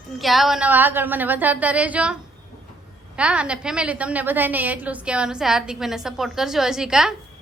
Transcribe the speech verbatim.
કે આવા નવા આગળ મને વધારતા રહેજો કા, અને ફેમિલી તમને બધાને એટલું જ કહેવાનું છે, હાર્દિકભાઈને સપોર્ટ કરજો હજી કા.